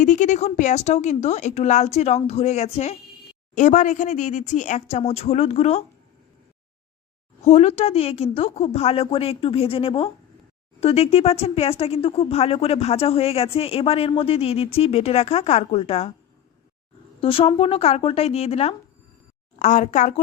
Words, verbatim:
এদিকে দেখুন পেঁয়াজটাও কিন্তু একটু লালচে রং ধরে গেছে। এবার এখানে দিয়ে দিচ্ছি এক চামচ হলুদ গুঁড়ো। হলুদটা দিয়ে কিন্তু খুব ভালো করে একটু ভেজে নেব। তো দেখতেই পাচ্ছেন পেঁয়াজটা কিন্তু খুব ভালো করে ভাজা হয়ে গেছে। এবার এর মধ্যে দিয়ে দিচ্ছি বেটে রাখা কারকোলটা। তো সম্পূর্ণ কারকোলটাই দিয়ে দিলাম। আর কারকোল